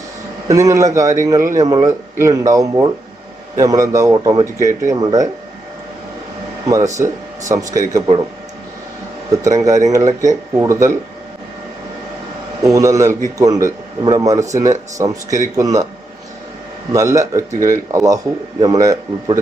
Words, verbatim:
എന്നിങ്ങനെയുള്ള കാര്യങ്ങൾ നമ്മളിൽ ഉണ്ടാവുമ്പോൾ നമ്മളെന്താവും ഓട്ടോമാറ്റിക്കായിട്ട് നമ്മളുടെ മനസ്സ് സംസ്കരിക്കപ്പെടും. ഇത്തരം കാര്യങ്ങളിലൊക്കെ കൂടുതൽ ഊന്നൽ നൽകിക്കൊണ്ട് നമ്മുടെ മനസ്സിനെ സംസ്കരിക്കുന്ന നല്ല വ്യക്തികളിൽ അള്ളാഹു നമ്മളെ ഉൾപ്പെടുത്തി